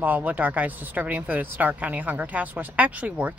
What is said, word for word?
Ball with Dark Eyes Distributing Food Stark County Hunger Task Force actually worked